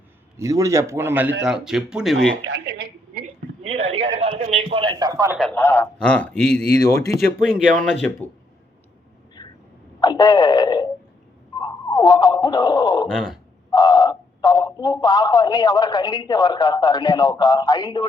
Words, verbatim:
ఇది కూడా చెప్పకుండా మళ్ళీ చెప్పు నువ్వే ఇది ఒకటి చెప్పు, ఇంకేమన్నా చెప్పు. అంటే ఒకప్పుడు తప్పు పాపాన్ని ఎవరు ఖండించేవారు కాదు సార్. నేను ఒక హైందూ